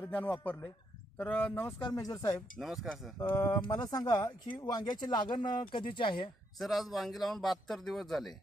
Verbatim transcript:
विज्ञान वापरले. तर नमस्कार मेजर साहेब. नमस्कार सर. मला सांगा की वांग्याची लागण कधीची आहे? सर आज वांगी लावून बहात्तर दिवस झाले.